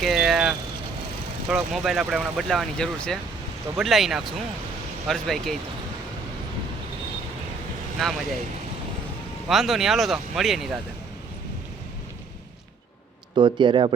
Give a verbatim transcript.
કે થોડોક મોબાઈલ આપણે હમણાં બદલાવાની જરૂર છે તો બદલાવી નાખશું. હું હર્ષભાઈ કહે તો ના મજા આવી. વાંધો નહીં, હાલો તો મળીએ ની રાતે. તો અત્યારે આપણે